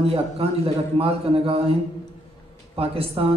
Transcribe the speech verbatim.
या कानी लगत माल का नगाह पाकिस्तान